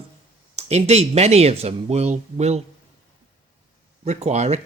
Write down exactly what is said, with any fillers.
indeed, many of them will will require a